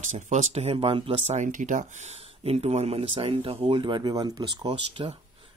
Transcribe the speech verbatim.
Parts हैं। First है one plus sine theta into one minus sine theta whole divide by one plus cos theta